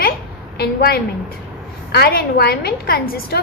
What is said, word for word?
environment. Our environment consists of